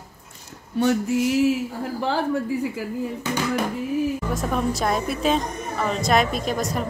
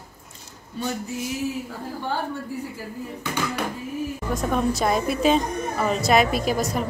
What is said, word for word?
मद्दी हर बात मद्दी से करनी है मद्दी। बस अब हम चाय पीते हैं और चाय पी के बस हम